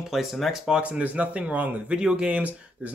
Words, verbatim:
play some Xbox, and there's nothing wrong with video games. There's